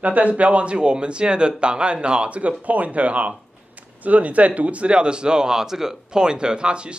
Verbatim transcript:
那但是不要忘记我们现在的档案哈，这个 point 哈，就是说你在读资料的时候哈，这个 point 它其实